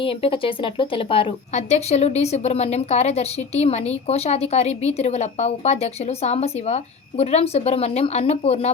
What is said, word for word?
ఎంపిక చేసినట్లు తెలిపారు. అధ్యక్షులు డి సుబ్రహ్మణ్యం, కార్యదర్శి టి మణి, కోశాధికారి బి తిరుమలప్ప, ఉపాధ్యక్షులు సాంబశివ, గుర్రం సుబ్రహ్మణ్యం, అన్నపూర్ణ,